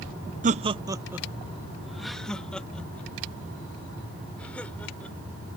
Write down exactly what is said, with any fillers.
(no speech)